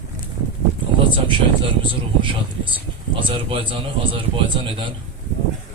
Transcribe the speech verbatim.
Allah cəm şəhidlərimizin ruhunu şad eləsin. Azərbaycanı Azərbaycan edən